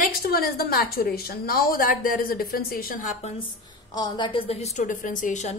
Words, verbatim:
Next one is the maturation. Now that there is a differentiation happens, uh, that is the histodifferentiation.